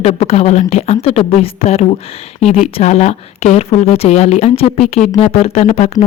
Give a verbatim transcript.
డబ్బు కావాలంటే అంత డబ్బు ఇస్తారు, ఇది చాలా కేర్ఫుల్గా చేయాలి అని చెప్పి కిడ్నాపర్ తన పక్కన